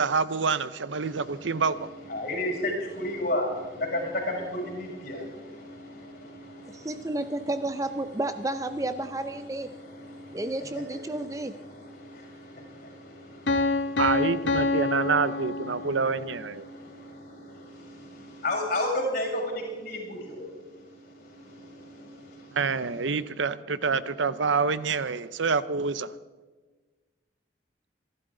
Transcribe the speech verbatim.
dhahabu bwana, ushamaliza kuchimba huko? Ile ishachukuliwa, nataka nataka migodi mipya. Sisi tunataka dhahabu dhahabu ya baharini yenye chumvi chumvi. Ah, hii tunatia nanasi tunakula wenyewe. Au au ndo tunaweka kwenye kinibu hiyo. Eh, hii tuta tuta tutavaa wenyewe, sio ya kuuza.